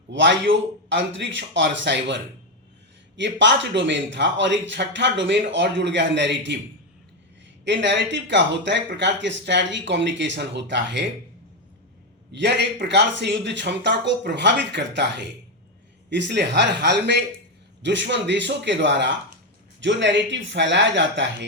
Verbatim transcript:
वायु, अंतरिक्ष और साइबर, ये पांच डोमेन था और एक छठा डोमेन और जुड़ गया है, नैरेटिव। ये नैरेटिव का होता है एक प्रकार की स्ट्रैटेजी कम्युनिकेशन होता है। यह एक प्रकार से युद्ध क्षमता को प्रभावित करता है, इसलिए हर हाल में दुश्मन देशों के द्वारा जो नैरेटिव फैलाया जाता है